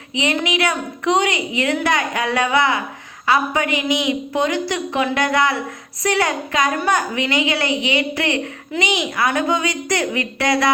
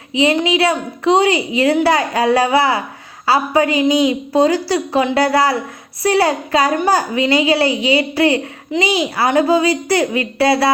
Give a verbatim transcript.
என்னிடம் கூறி இருந்தாய் அல்லவா? அப்படி நீ பொறுத்து கொண்டதால் சில கர்ம வினைகளை ஏற்று நீ அனுபவித்து விட்டதால்